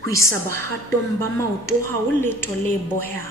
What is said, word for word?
Kuisa bahato mbama utoha ule tole bohea.